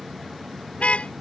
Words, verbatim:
(no speech)